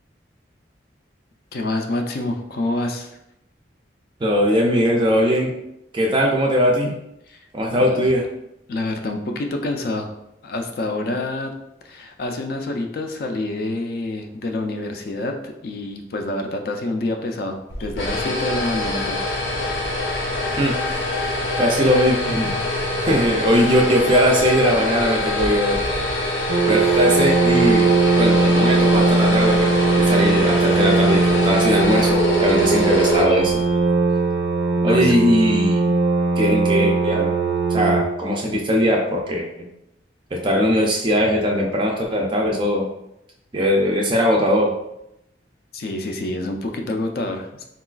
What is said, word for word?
¿Qué más, Máximo? ¿Cómo vas? Todo bien, Miguel, todo bien. ¿Qué tal? ¿Cómo te va a ti? ¿Cómo ha estado tu día? La verdad, un poquito cansado. Hasta ahora, hace unas horitas salí de, de la universidad y pues la verdad ha sido un día pesado, desde las siete de la mañana. Mm, casi lo mismo. Hoy yo, yo fui a las seis de la mañana, me tocó yo fui a la clase y bueno, me tomé como hasta la tarde y salí bastante la tarde. Estaba sin almuerzo, que a veces siempre he pesado eso. Oye, ¿y qué, en qué, ya, o sea, cómo sentiste el día? Porque estar en la universidad desde tan temprano hasta tan tarde, eso debe, debe ser agotador. Sí, sí, sí, es un poquito agotador.